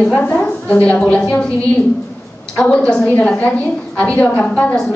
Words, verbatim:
Ratas, donde la población civil ha vuelto a salir a la calle, ha habido acampadas